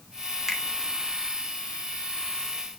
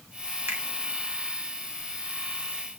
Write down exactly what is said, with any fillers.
(no speech)